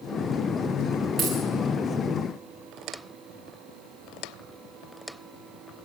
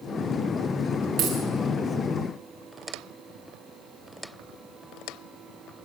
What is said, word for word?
(no speech)